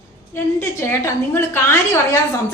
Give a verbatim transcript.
എന്റെ ചേട്ടാ, നിങ്ങൾ കാര്യം അറിയാതെ